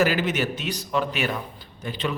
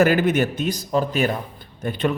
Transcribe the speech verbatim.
red भी दिया तीस और तेरह, तो एक्चुअल